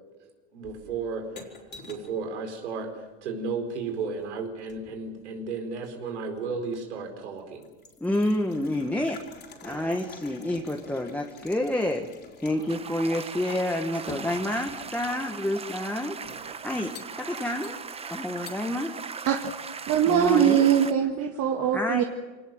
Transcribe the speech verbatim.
before before I start to know people, and I and and, and then that's when I really start talking. うん、いいね。I see. いいことだけ。Thank you for your share. ありがとうございました。ブルーさん。はい、タカちゃん、おはようございます。あ、Good morning. Thank you for all. はい。